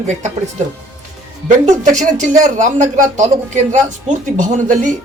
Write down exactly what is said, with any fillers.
ವ್ಯಕ್ತಪಡಿಸಿದರು. ಬೆಂಗಳೂರು ದಕ್ಷಿಣ ಜಿಲ್ಲೆಯ ರಾಮನಗರ ತಾಲೂಕು ಕೇಂದ್ರ ಸ್ಫೂರ್ತಿ ಭವನದಲ್ಲಿ